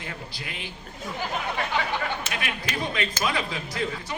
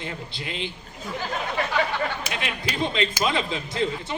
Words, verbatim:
They have a J. And then people make fun of them too. It's